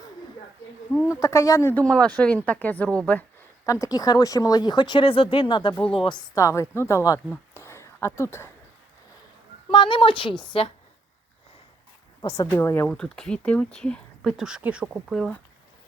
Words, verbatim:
Ну, так а я не думала, що він таке зробить. Там такі хороші молоді. Хоч через один треба було оставити. Ну, да ладно. А тут... Ма, не мочися. Посадила я отут квіти, оті петушки, що купила.